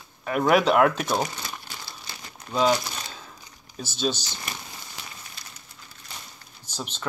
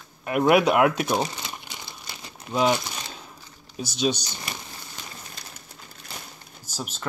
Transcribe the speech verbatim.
I read the article that it's just subscribe